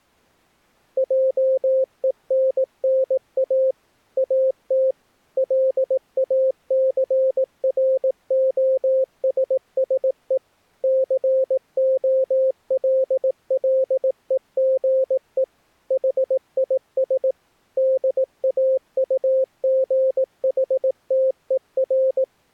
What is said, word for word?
(no speech)